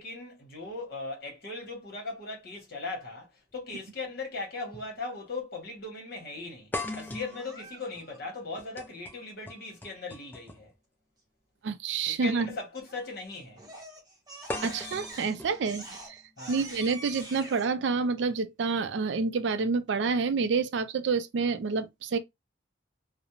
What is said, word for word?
लेकिन जो एक्चुअल जो पूरा का पूरा केस चला था तो केस के अंदर क्या क्या हुआ था वो तो पब्लिक डोमेन में है ही नहीं, असलियत में तो किसी को नहीं पता, तो बहुत ज्यादा क्रिएटिव लिबर्टी भी इसके अंदर ली गई है। अच्छा, इसके अंदर सब कुछ सच नहीं है। अच्छा, ऐसा है? नहीं, मैंने तो जितना पढ़ा था, मतलब जितना इनके बारे में पढ़ा है, मेरे हिसाब से तो इसमें मतलब